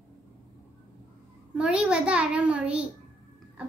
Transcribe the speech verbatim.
மொழிவது அறமொழி.